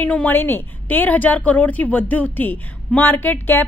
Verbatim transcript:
મળીને તેર હજાર કરોડથી વધુથી માર્કેટ કેપ